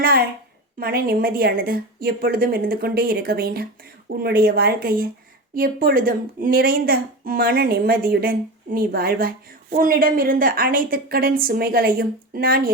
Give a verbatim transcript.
ஆனால் மன நிம்மதியானது எப்பொழுதும் இருந்து கொண்டே இருக்க வேண்டும். உன்னுடைய வாழ்க்கையில் எப்பொழுதும் நிறைந்த மன நிம்மதியுடன் நீ வாழ்வாய். உன்னிடம் இருந்த அனைத்து கடன் சுமைகளையும் நான்